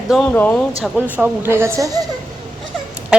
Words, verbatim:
একদম রং ছাগল সব উঠে গেছে।